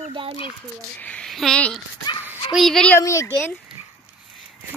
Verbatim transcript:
Down this hill. Hey, will you video me again?